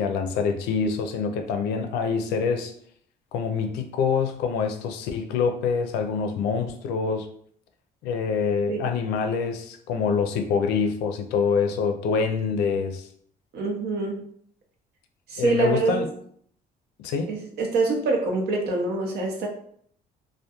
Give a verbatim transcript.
a lanzar hechizos, sino que también hay seres como míticos, como estos cíclopes, algunos monstruos, eh, Sí. animales como los hipogrifos y todo eso, duendes. Ujú. Eh, Sí, Me la verdad es, gustan, sí, es- está súper completo, ¿no? O sea, está